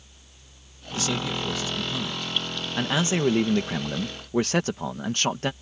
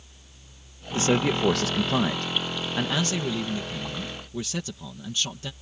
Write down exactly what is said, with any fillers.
The Soviet forces complied, and as they were leaving the Kremlin, were set upon and shot down.